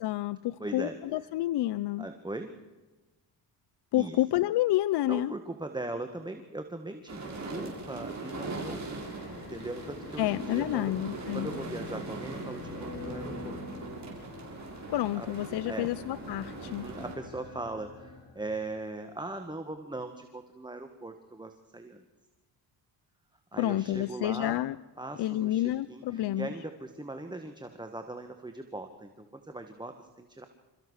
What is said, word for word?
Nossa, por Pois é. culpa dessa menina. Ah, oi? Por culpa Isso. da menina, Não né. por culpa dela, eu também eu também tive culpa e não resolvi, entendeu. Tanto que É, hoje em é dia quando verdade, quando eu é. vou viajar com a mãe, eu falo: "Te encontro no aeroporto". Pronto, A você já fez a é. sua parte. A pessoa fala, eh: "Ah, não, vamos não, te encontro no aeroporto que eu gosto de sair antes". Aí eu Pronto, chego você lá, já passo no elimina check-in e problemas. ainda por cima, além da gente ir atrasado, ela ainda foi de bota, então quando você vai de bota, você tem que tirar